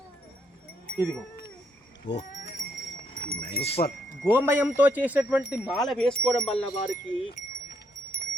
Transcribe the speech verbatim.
ఇదిగో గోమయంతో చేసినటువంటి మాల వేసుకోవడం వల్ల వారికి